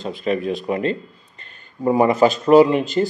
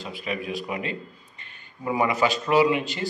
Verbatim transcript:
Subscribe చేసుకోండి. ఇప్పుడు మన ఫస్ట్ ఫ్లోర్ నుంచి